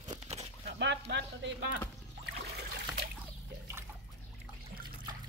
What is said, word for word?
bắt bắt tôi đi bắt